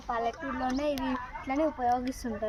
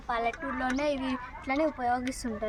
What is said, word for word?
పల్లెటూరులోనే ఇవి ఇట్లనే ఉపయోగిస్తుంటారు.